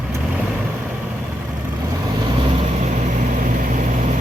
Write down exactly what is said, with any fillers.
(no speech)